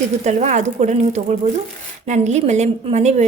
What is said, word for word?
ಸಿಗುತ್ತಲ್ವ, ಅದು ಕೂಡ ನೀವು ತೊಗೊಳ್ಬೋದು. ನಾನಿಲ್ಲಿ ಮನೆ ಮನೆ